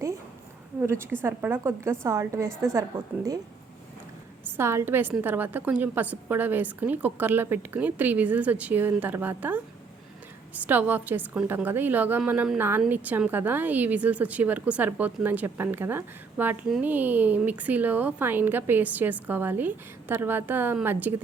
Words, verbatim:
కాబట్టి రుచికి సరిపడా కొద్దిగా సాల్ట్ వేస్తే సరిపోతుంది. సాల్ట్ వేసిన తర్వాత కొంచెం పసుపు కూడా వేసుకుని కుక్కర్లో పెట్టుకుని త్రీ విజిల్స్ వచ్చిన తర్వాత స్టవ్ ఆఫ్ చేసుకుంటాం కదా. ఈలోగా మనం నాన్ని ఇచ్చాం కదా, ఈ విజిల్స్ వచ్చే వరకు సరిపోతుందని చెప్పాను కదా, వాటిని మిక్సీలో ఫైన్గా పేస్ట్ చేసుకోవాలి. తర్వాత మజ్జిగ